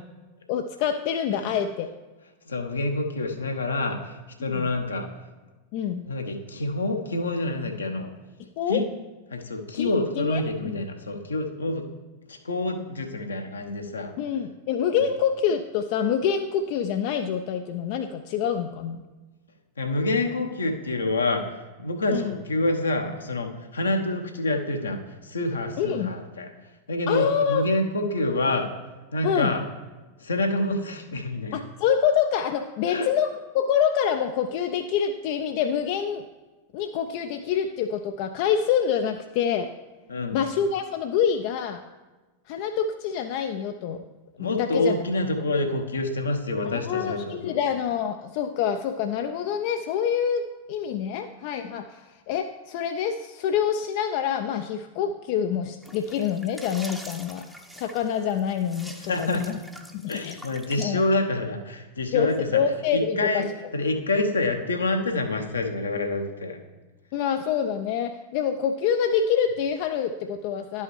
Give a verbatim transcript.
を使ってるんだ、あえて。そう、原呼吸をしながら、人のうん。なんか、うん。なんだっけ、気泡気泡じゃない、なんだっけ、あの、気気候あ、そう、気を気気ね。整えていくみうん。たいな、そう、気をを気候術みたいな感じでさ、うん。え、無限呼吸とさ、無限呼吸じゃない状態っていうのは何か違うのかな？無限呼吸っていうのは、僕たち呼うん。吸はさ、その鼻と口でやってるじゃん。スーハースーハうん。ーって。だけあど、無限呼吸は、なあ、んか、うん。背中もついてるみたいあ、な。そういうことか。あの、別のところからも呼吸できるっていう意味で、無限に呼吸できるっていうことか。回数じゃなくて、うん。場所が、その部位が、鼻と口じゃないよと、もっとだけじゃなくて。大きなところで呼吸してますよ、あ私たちのあ、皮膚で、あの、そうか、そうか、なるほどね。そういう意味ね。はいはい。え、それで、それをしながら、まあ、皮膚呼吸もしできるのね、じゃあ、姉さんは。魚じゃないのに、とかでも。もう実証だから、実証だってさ、両生一回、類とかしか。一回さ、やってもらったじゃん、マッサージの流れだって。まあそうだね。でも呼吸ができるって言い張るってことはさ、